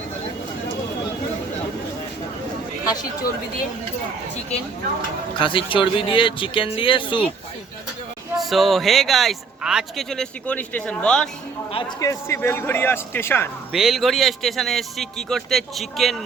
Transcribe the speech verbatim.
খাসির চর্বি দিয়ে চিকেন খাসির চর্বি দিয়ে চিকেন দিয়ে স্যুপ। সো হে গাইস, আজকে চলে এসেছি কোন স্টেশন বস? আজকে এসেছি বেলঘড়িয়া স্টেশন। বেলঘড়িয়া স্টেশনে এসেছি কি করতে? চিকেন